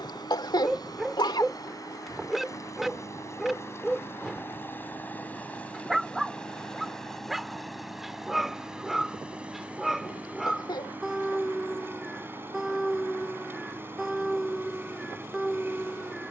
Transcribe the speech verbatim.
(no speech)